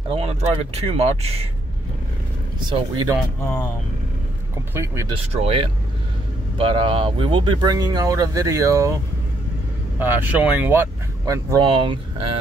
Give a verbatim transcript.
I don't want to drive it too much so we don't um, completely destroy it. But uh, we will be bringing out a video uh, showing what went wrong and